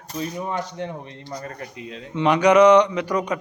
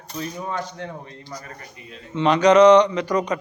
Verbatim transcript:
ਕੋਈ ਨੂੰ ਅੱਠ ਦਿਨ ਹੋ ਗਏ ਜੀ ਮਗਰ ਕੱਟੀ ਇਹਦੇ। ਮਗਰ ਮਿੱਤਰੋ